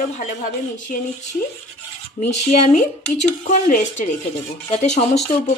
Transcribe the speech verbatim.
ভালোভাবে মিশিয়ে নিচ্ছি। মিশিয়ে আমি কিছুক্ষণ রেস্টে রেখে দেবো যাতে সমস্ত উপ